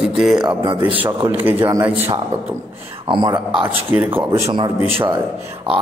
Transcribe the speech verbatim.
দিতে আপনাদের সকলকে জানাই স্বাগতম। আমার আজকের গবেষণার বিষয়